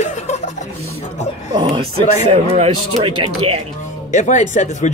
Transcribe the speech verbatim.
Oh, six samurai strike again. If I had said this, would